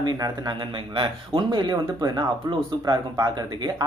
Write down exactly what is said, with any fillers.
நடத்தினாங்கன்னு வைங்களேன். உண்மையிலேயே வந்து அவ்வளவு சூப்பரா இருக்கும் பாக்குறதுக்கு.